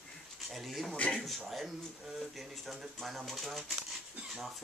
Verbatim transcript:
erleben und auch beschreiben, äh, den ich dann mit meiner Mutter nach